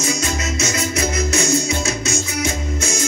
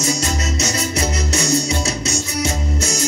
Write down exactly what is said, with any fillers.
(no speech)